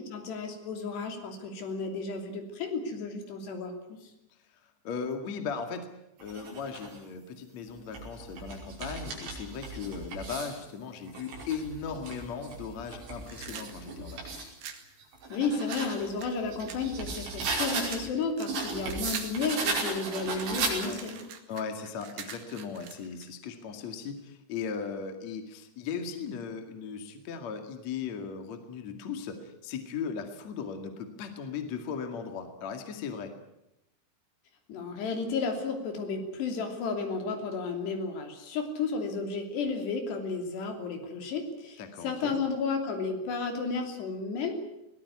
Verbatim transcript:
Tu t'intéresses aux orages parce que tu en as déjà vu de près ou tu veux juste en savoir plus? Heu, oui, bah, en fait, heu, moi j'ai une petite maison de vacances dans la campagne et c'est vrai que, heu, là-bas justement j'ai vu énormément d'orages impressionnants quand j'étais en vacances. Oui, c'est vrai, hein, les orages à la campagne peuvent être très impressionnants parce qu'il y a moins de lumière et que les lumière est moins serrée. Ouais, c'est ça, exactement, ouais, c'est c'est ce que je pensais aussi et heu et il y a aussi une, une super, heu, idée, heu, retenue de tous, c'est que la foudre ne peut pas tomber deux fois au même endroit. Alors est-ce que c'est vrai? Non, en réalité, la foudre peut tomber plusieurs fois au même endroit pendant un même orage, surtout sur des objets élevés comme les arbres ou les clochers. D'accord, OK. Certains endroits, comme les paratonnerres, sont même